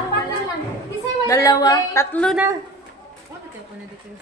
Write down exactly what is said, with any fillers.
Dalawa, tatlo na.